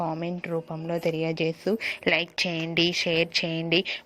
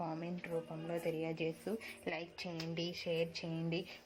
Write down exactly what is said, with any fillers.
Comment రూపంలో తెలియజేస్తూ like చేయండి, షేర్ చేయండి.